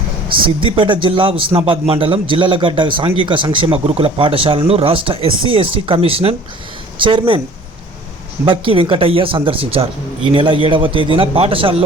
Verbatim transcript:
సిద్దిపేట జిల్లా ఉస్నాబాద్ మండలం జిల్లలగడ్డ సాంఘిక సంక్షేమ గురుకుల పాఠశాలను రాష్ట్ర ఎస్సీ ఎస్టీ కమిషన్ చైర్మన్ బక్కి వెంకటయ్య సందర్శించారు. ఈ నెల ఏడవ తేదీన పాఠశాలలో